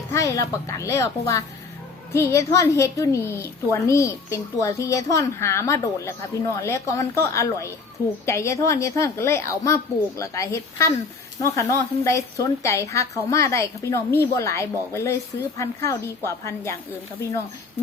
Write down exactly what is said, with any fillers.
ไทยรับประกันเลยเพราะว่าที่ยายท่อนเฮ็ดอยู่นี่ตัวนี้เป็นตัวที่ยายท่อนหามาโดดเลยค่ะพี่น้องแล้วก็มันก็อร่อยถูกใจยายท่อนยายท่อนก็เลยเอามาปลูกแล้วก็เฮ็ดพันธุ์เนาะค่ะเนาะท่านใดสนใจทักเขามาได้ค่ะพี่น้องมีบ่หลายบอกไว้เลยซื้อพันธุ์ข้าวดีกว่าพันธุ์อย่างอื่นค่ะพี่น้อง